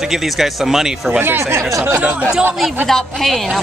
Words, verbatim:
To give these guys some money for what yeah. they're saying or something. Don't, don't leave without paying.